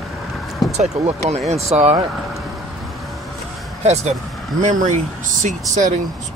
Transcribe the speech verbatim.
Take a look on the inside. Has the memory seat settings